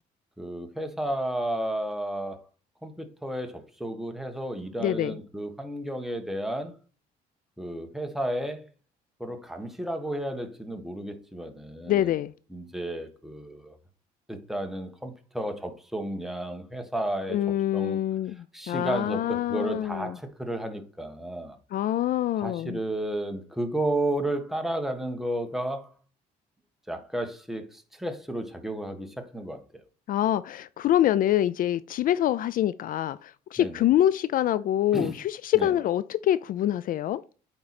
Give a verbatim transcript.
그 회사 컴퓨터에 접속을 해서 네네. 일하는 그 환경에 대한 그 회사의 그거를 감시라고 해야 될지는 모르겠지만은 네네. 인제 그 일단은 컴퓨터 접속량, 회사의 접속 음. 시간서부터 그거를 다 아. 체크를 하니까 아. 사실은 그거를 따라가는 거가 약간씩 스트레스로 작용을 하기 시작하는 것 같아요. 아 그러면은 이제 집에서 하시니까 혹시 네네. 근무 시간하고 휴식 시간을 네네. 어떻게 구분하세요?